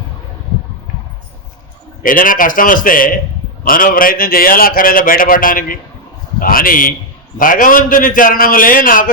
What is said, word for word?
ఏదైనా కష్టం వస్తే మనం ప్రయత్నం చేయాలా అక్కర్లేదా బయటపడడానికి? కానీ భగవంతుని చరణములే నాకు